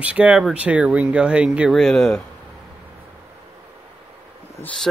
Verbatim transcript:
Scabbards here we can go ahead and get rid of. Let's